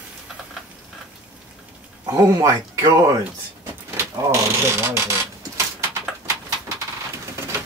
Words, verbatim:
Oh my god! Oh, I'm getting out of here.